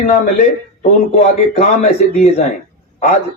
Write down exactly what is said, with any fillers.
ना मिले तो उनको आगे काम ऐसे दिए जाएं। आज